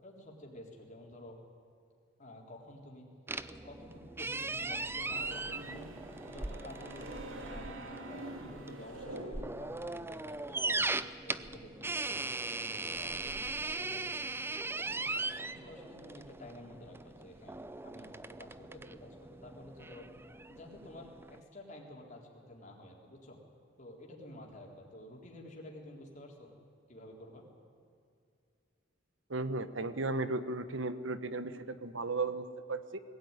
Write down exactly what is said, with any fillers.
ওটা তো সবচেয়ে বেস্ট হয়। যেমন ধরো কখন তুমি টাইমের মধ্যে রাখবে যে তারপর হচ্ছে ধরো যাতে তোমার এক্সট্রা টাইম তোমার কাজ করতে না হয়, বুঝছো? তো এটা তুমি মাথায় রাখবে। তো রুটিনের বিষয়টাকে তুমি বুঝতে পারছো কিভাবে করবা? হুম হুম থ্যাংক ইউ। আমি রুটিনের রুটিনের বিষয়টা খুব ভালোভাবে বুঝতে পারছি।